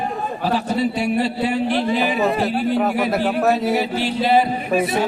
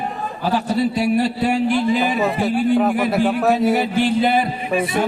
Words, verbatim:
Adakının tengetten diller, birbirinin diller.